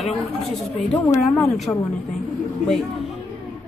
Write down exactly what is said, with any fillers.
I don't want to say, don't worry, I'm not in trouble or anything. Wait.